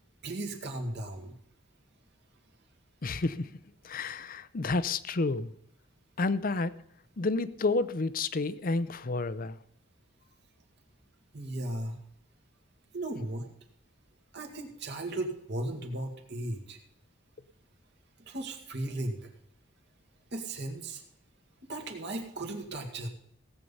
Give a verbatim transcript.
Please calm down. That's true. And back then we thought we'd stay young forever. Yeah, you know what? I think childhood wasn't about age, it was feeling, a sense that life couldn't touch us.